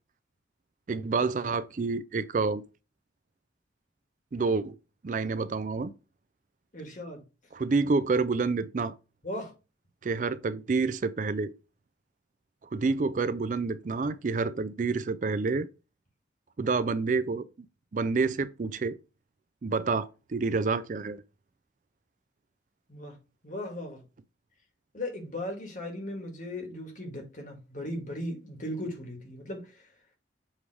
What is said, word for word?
इकबाल साहब की एक अ, दो लाइनें बताऊंगा मैं। इरशाद। खुदी को कर बुलंद इतना वाह। कि हर तकदीर से पहले, खुदी को कर बुलंद इतना कि हर तकदीर से पहले खुदा बंदे को, बंदे से पूछे बता तेरी रजा क्या है। वाह वाह वाह वाह। मतलब इकबाल की शायरी में मुझे जो उसकी डेप्थ है ना, बड़ी बड़ी दिल को छू ली थी। मतलब